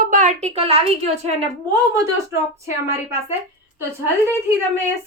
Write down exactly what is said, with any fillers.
article આવી ગયો છે અને બહુ બધો સ્ટોક છે અમારી પાસે, તો જલ્દીથી તમે